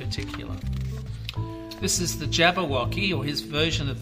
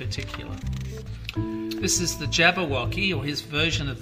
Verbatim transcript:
particular. This is the Jabberwocky, or his version of